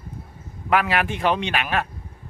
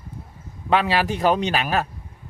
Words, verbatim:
บ้านงานที่เขามีหนังอ่ะ